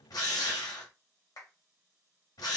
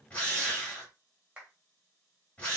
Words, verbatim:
(no speech)